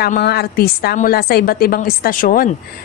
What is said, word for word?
mga artista mula sa iba't ibang istasyon.